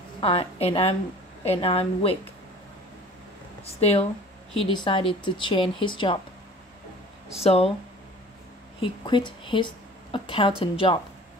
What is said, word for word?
I, and I'm and I'm weak. Still, he decided to change his job. So, he quit his accountant job